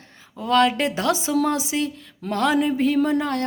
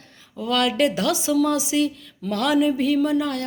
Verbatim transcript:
Ward दस मासी महान भी मनाया।